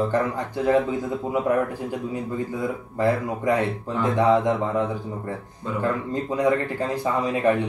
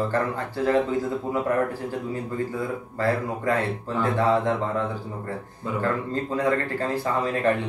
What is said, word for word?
कारण आजच्या जगात बघितलं तर पूर्ण प्रायव्हेटायझेशनच्या दुनियेत बघितलं तर बाहेर नोकऱ्या आहेत, पण ते दहा हजार बारा हजारच्या नोकऱ्या आहेत. कारण मी पुण्यासारख्या ठिकाणी सहा महिने काढले